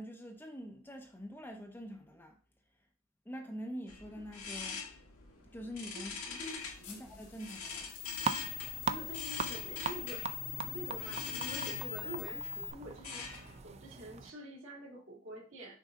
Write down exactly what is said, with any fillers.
就是正在成都来说正常的啦。那可能你说的那个就是你的其他的正常的啦。这个这个话，因为这个，但是我在成都，我之前我之前吃了一家那个火锅店。